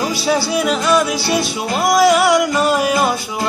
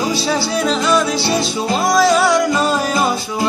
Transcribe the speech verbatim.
শ্বাসে না আদেশে সময় আর নয় অসহায়।